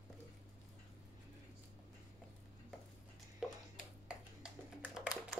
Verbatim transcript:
(no speech)